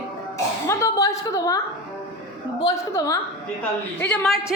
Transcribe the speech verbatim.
মা তো বয়স কত মা? বয়স কত মা? এই যে মায়ের